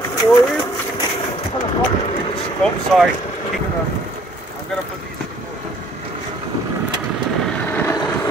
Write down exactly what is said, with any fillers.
for you. Oh, sorry. I'm gonna put these